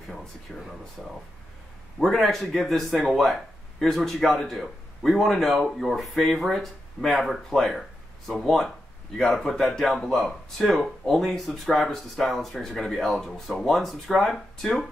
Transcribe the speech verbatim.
feeling secure about myself. We're going to actually give this thing away. Here's what you got to do. We want to know your favorite Maverick player. So one, you got to put that down below. Two, only subscribers to Style and Strings are going to be eligible. So one, subscribe. Two,